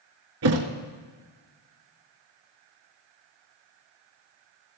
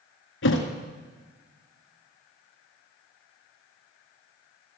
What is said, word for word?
(no speech)